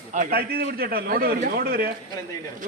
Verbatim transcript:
പിടിച്ചോട്ടോ load വരും load വരിക